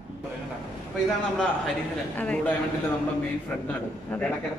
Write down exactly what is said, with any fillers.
അപ്പൊ ഇതാണ് നമ്മുടെ ഹരിഹരൻ ഡയമണ്ടിലെ നമ്മുടെ മെയിൻ ഫ്രണ്ട് ആണ്.